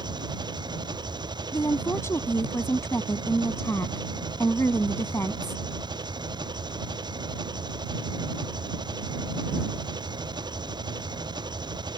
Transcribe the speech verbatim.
The unfortunate youth was intrepid in the attack and rude in the defense.